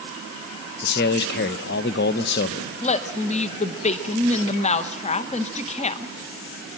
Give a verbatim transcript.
The sailors carried all the gold and silver. Let's leave the bacon in the mousetrap and to camp.